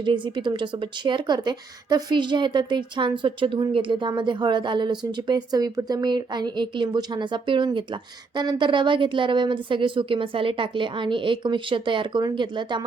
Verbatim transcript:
Recipe तुमच्यासोबत share करते. तर फिश जे आहे तर ते छान स्वच्छ धुवून घेतले. त्यामध्ये हळद, आलं लसूणची पेस्ट, चवीपुरतं मीठ आणि एक लिंबू छान असा पिळून घेतला. त्यानंतर रवा घेतला. रव्यामध्ये सगळे सुके मसाले टाकले आणि एक मिक्सचर तयार करून घेतलं. त्या